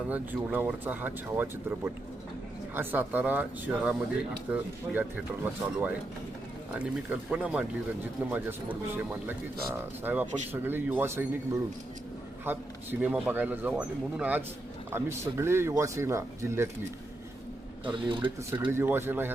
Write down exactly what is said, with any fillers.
जीवनावरचा हा छावा चित्रपट हा सातारा शहरामध्ये इथं या थिएटरला चालू आहे आणि मी कल्पना मांडली, रणजितनं माझ्यासमोर विषय मांडला की साहेब आपण सगळे युवा सैनिक मिळून हा सिनेमा बघायला जाऊ. आणि म्हणून आज आम्ही सगळे युवासेना जिल्ह्यातली, कारण एवढे तर सगळे युवासेना ह्या